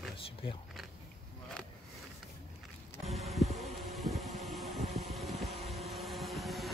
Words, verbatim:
Super.